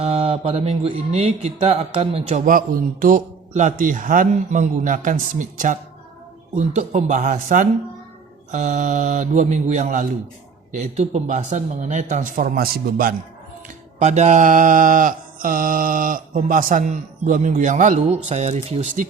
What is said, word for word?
Uh, pada minggu ini kita akan mencoba untuk latihan menggunakan Smith chart untuk pembahasan uh, dua minggu yang lalu, yaitu pembahasan mengenai transformasi beban. Pada uh, pembahasan dua minggu yang lalu saya review sedikit